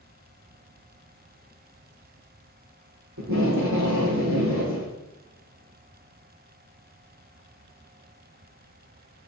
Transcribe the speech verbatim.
(no speech)